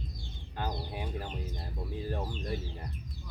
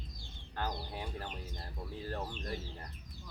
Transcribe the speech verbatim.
เอาแห้งพี่น้องมันนี่นะผมมีลมเลยนี่นะ